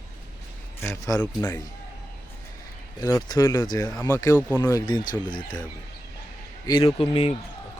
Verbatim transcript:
হ্যাঁ, ফারুক নাই, এর অর্থ হলো যে আমাকেও কোনো একদিন চলে যেতে হবে। এইরকমই